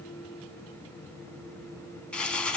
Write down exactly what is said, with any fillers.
(no speech)